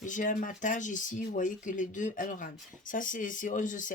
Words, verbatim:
J'ai un matage ici, vous voyez que les deux, alors ça c'est onze sept.